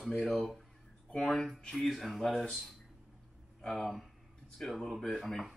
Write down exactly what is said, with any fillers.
tomato, corn, cheese, and lettuce. Um, let's get a little bit, I mean,